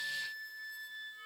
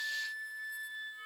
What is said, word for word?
(no speech)